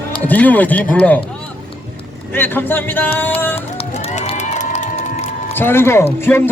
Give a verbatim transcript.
니는 왜 니 몰라? 네 감사합니다. 자 그리고 귀염둥이